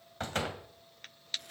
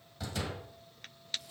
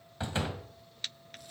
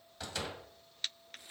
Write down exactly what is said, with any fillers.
(no speech)